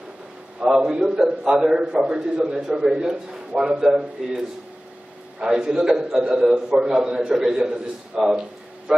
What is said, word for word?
Uh, we looked at other properties of natural gradient. One of them is, uh, if you look at, at, at the formula of the natural gradient, that is uh,